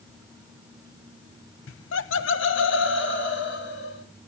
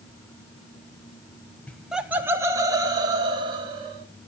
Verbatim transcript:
(no speech)